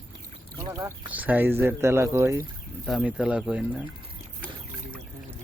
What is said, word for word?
সাইজের তেলা কই, দামি তেলা কই না।